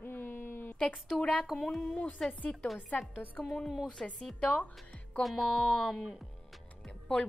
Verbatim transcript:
mmm, textura, como un musecito, exacto, es como un musecito, como mmm,